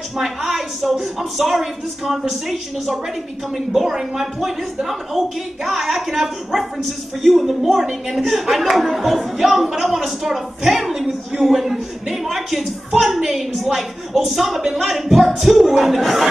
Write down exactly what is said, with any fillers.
my eyes, so I'm sorry if this conversation is already becoming boring. My point is that I'm an okay guy. I can have references for you in the morning, and I know we're both young, but I want to start a family with you and name our kids fun names like Osama Bin Laden Part two and